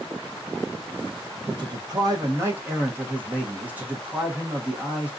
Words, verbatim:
But to deprive a knight-errant of his lady is to deprive him of the eye